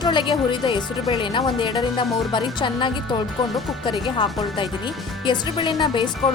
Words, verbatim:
ಇದರೊಳಗೆ ಹುರಿದ ಹೆಸರುಬೇಳೆನ ಒಂದು ಎರಡರಿಂದ ಮೂರು ಬಾರಿ ಚೆನ್ನಾಗಿ ತೊಳೆದುಕೊಂಡು ಕುಕ್ಕರಿಗೆ ಹಾಕೊಳ್ತಾ ಇದ್ದೀನಿ. ಹೆಸರುಬೇಳೆನ ಬೇಯಿಸ್ಕೊಳ್ಳೋ